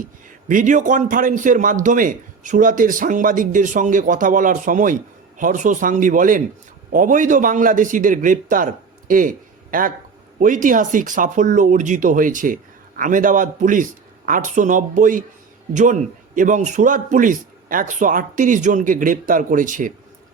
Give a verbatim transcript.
Video কনফারেন্সের মাধ্যমে সুরাতের সাংবাদিকদের সঙ্গে কথা বলার সময় হর্ষ সাংভি বলেন, অবৈধ বাংলাদেশিদের গ্রেপ্তার এ এক ঐতিহাসিক সাফল্য অর্জিত হয়েছে। আহমেদাবাদ পুলিশ আটশো নব্বই জন এবং সুরাত পুলিশ একশো আটত্রিশ জনকে গ্রেপ্তার করেছে।